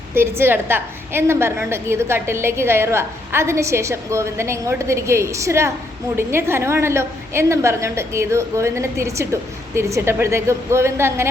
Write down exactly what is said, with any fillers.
തിരിച്ചു കിടത്താം എന്നും പറഞ്ഞുകൊണ്ട് ഗീതു കട്ടിലേക്ക് കയറുക. അതിനുശേഷം ഗോവിന്ദനെ എങ്ങോട്ട് തിരികെ, ഈശ്വര മുടിഞ്ഞ ഘനമാണല്ലോ എന്നും പറഞ്ഞുകൊണ്ട് ഗീതു ഗോവിന്ദനെ തിരിച്ചിട്ടു. തിരിച്ചിട്ടപ്പോഴത്തേക്കും ഗോവിന്ദൻ അങ്ങനെ